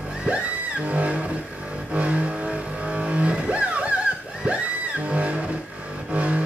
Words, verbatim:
(no speech)